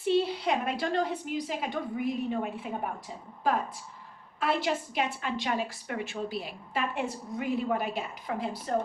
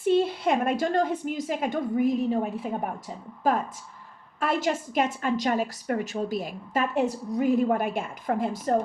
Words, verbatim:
see him, and I don't know his music, I don't really know anything about him, but I just get angelic spiritual being. That is really what I get from him. So